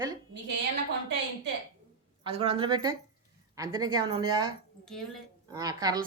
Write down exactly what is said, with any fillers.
మీకు ఏమన్నా కొంటే ఇంతే. అది కూడా అందులో పెట్టే. అంతే నీకేమైనా ఉన్నాయా? ఇంకేం లేదు. కర్రలు